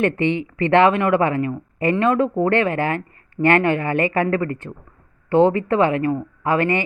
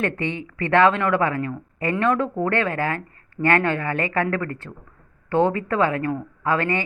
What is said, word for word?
ലെത്തി പിതാവിനോട് പറഞ്ഞു, എന്നോട് കൂടെ വരാൻ ഞാൻ ഒരാളെ കണ്ടുപിടിച്ചു. തോബിത്ത് പറഞ്ഞു, അവനെ